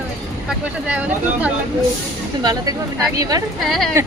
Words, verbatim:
কাকিমার সাথে দেখা হলে খুব ভালো লাগলো। ভালো থেকো, আমি থাকি এবার। হ্যাঁ হ্যাঁ।